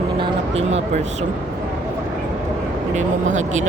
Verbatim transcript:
Hinahanap ko yung mga person. Hindi mo mahagila.